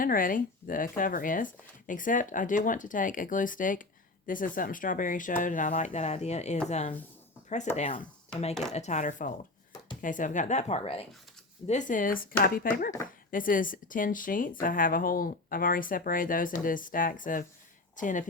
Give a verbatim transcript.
and ready, the cover is, except I do want to take a glue stick. This is something Strawberry showed, and I like that idea, is um, press it down to make it a tighter fold. Okay, so I've got that part ready. This is copy paper. This is ten sheets. I have a whole, I've already separated those into stacks of ten apiece.